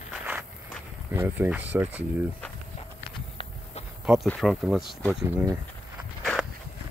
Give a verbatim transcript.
Yeah, that thing's sexy, dude. Pop the trunk and let's look in there.